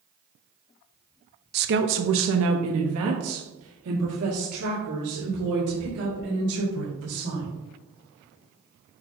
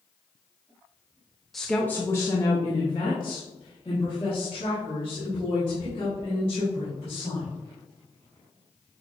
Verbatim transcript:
Scouts were sent out in advance and professed trackers employed to pick up and interpret the sign.